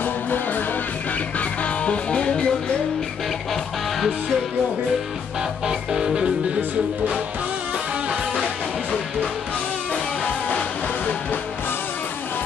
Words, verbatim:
Move your neck, you shake your head, it's your day, it's your day.